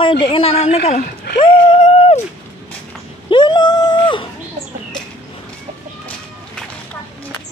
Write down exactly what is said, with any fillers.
Kayak dia anak-anak kan. Lun. Luna.